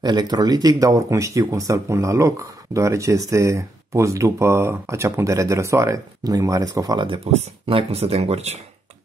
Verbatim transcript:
electrolitic, dar oricum știu cum să-l pun la loc, deoarece este pus după acea puntere de răsoare, nu-i mare scofală de pus. N-ai cum să te încurci.